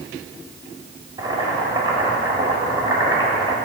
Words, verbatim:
(no speech)